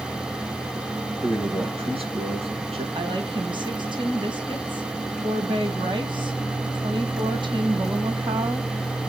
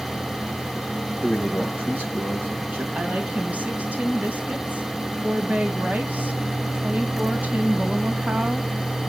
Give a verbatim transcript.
Do we need like preschoolers? I like him sixteen biscuits, four bag rice, twenty-four tin bolo cow,